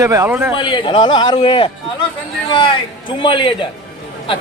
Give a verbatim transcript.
હાલો ને હાલો હાલો સારું હે હાલો સંજયભાઈ ચુમ્માલીસ હજાર